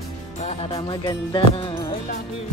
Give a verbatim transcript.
para maganda.